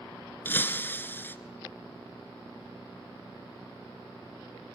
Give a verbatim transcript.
(no speech)